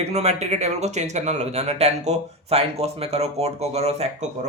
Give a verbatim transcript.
trigonometry के table को change करना लग जाना, टेन को साइन कोस में करो, कोट को करो, सेक को करो,